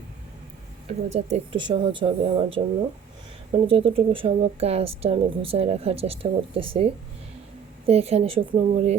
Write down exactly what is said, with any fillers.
যাতে একটু সহজ হবে আমার জন্য, মানে যতটুকু সম্ভব কাজটা আমি গুছায় রাখার চেষ্টা করতেছি। তো এখানে শুকনো মরিচ